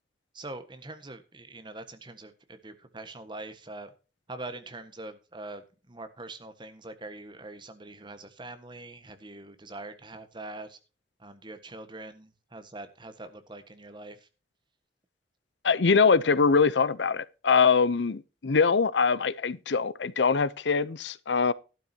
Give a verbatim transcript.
So in terms of, y- you know, that's in terms of, of your professional life. Uh, how about in terms of uh, more personal things? Like, are you are you somebody who has a family? Have you desired to have that? Um, do you have children? How's that how's that look like in your life? Uh, you know, I've never really thought about it. Um, no, um, I, I don't. I don't have kids. Um,